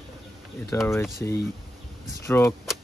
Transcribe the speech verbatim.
এটা রয়েছে এই স্ট্রোক